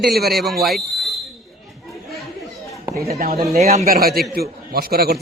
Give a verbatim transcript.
delivery এবং white, সেই সাথে আমাদের লেগ আম্পায়ার হয়তো একটু মস্করা করতে